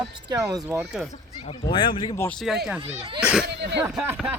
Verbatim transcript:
Pitganimiz bor-ku. Boyam lekin boshchiga aytgan sizga.